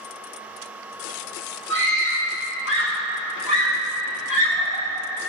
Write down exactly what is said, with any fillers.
(no speech)